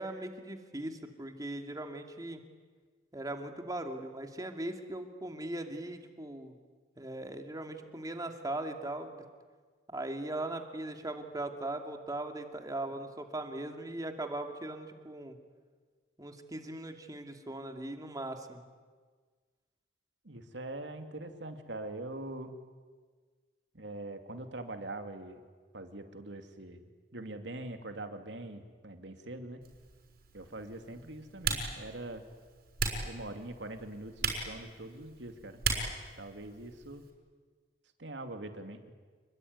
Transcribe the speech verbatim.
era meio que difícil, porque geralmente era muito barulho, mas tinha vezes que eu comia ali, tipo, é, geralmente eu comia na sala e tal, aí ia lá na pia, deixava o prato lá, voltava, deitava no sofá mesmo e acabava tirando, tipo, um- uns quinze minutinhos de sono ali no máximo. Isso é interessante, cara. Eu, é, quando eu trabalhava e fazia todo esse. Dormia bem, acordava bem, é, bem cedo, né? Eu fazia sempre isso também. Era uma horinha, quarenta minutos de sono todos os dias, cara. Talvez isso, isso tenha algo a ver também.